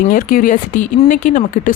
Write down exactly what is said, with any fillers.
curiosity இன்னைக்கு நம்மக்கிட்ட